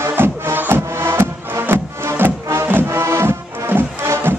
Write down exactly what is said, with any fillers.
(no speech)